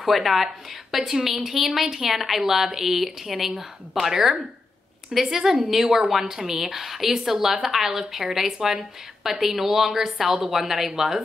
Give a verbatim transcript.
whatnot. But to maintain my tan, I love a tanning butter. This is a newer one to me. I used to love the Isle of Paradise one, but they no longer sell the one that I love.